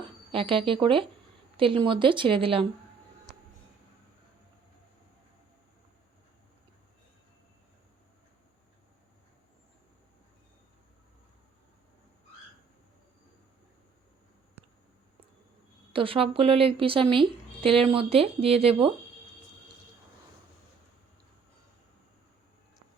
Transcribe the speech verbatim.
একে একে করে তেলের মধ্যে ছেড়ে দিলাম। তো সবগুলো লেগ পিস আমি তেলের মধ্যে দিয়ে দেব।